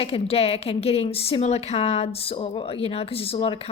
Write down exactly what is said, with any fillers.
second deck and getting similar cards, or, you know, because there's a lot of